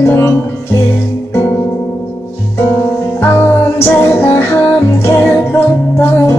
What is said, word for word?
언제나 함께 걷던